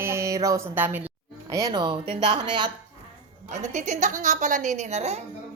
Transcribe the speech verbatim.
Eh, Rose, ang daming. Ayan o, tindahan na yat. Ay, natitinda ka nga pala, Nini na rin.